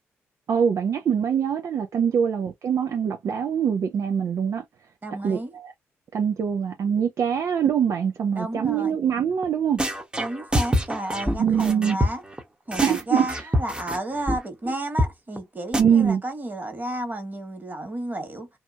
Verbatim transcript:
Ừ, bạn nhắc mình mới nhớ đó là canh chua là một cái món ăn độc đáo của người Việt Nam mình luôn đó. Đặc Đồng biệt ý. là canh chua mà ăn với cá á, đúng hông bạn? Xong rồi Đúng chấm với rồi. nước mắm á, đúng hông? Chính xác, trời ơi, nhắc thèm Ừm. quá. Thì thật ra á là ở, ơ, Việt Nam á, thì, kiểu, giống như là, Ừm. có nhiều loại rau và nhiều loại nguyên liệu.